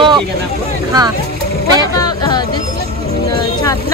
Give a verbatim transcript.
हाँ